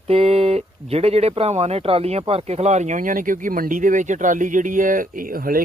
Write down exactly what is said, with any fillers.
ਤੇ ਜਿਹੜੇ ਜਿਹੜੇ ਭਰਾਵਾਂ ਨੇ ਟਰਾਲੀਆਂ ਭਰ ਕੇ ਖਿਲਾਰੀਆਂ ਹੋਈਆਂ ਨੇ, ਕਿਉਂਕਿ ਮੰਡੀ ਦੇ ਵਿੱਚ ਟਰਾਲੀ ਜਿਹੜੀ ਹੈ ਹਲੇ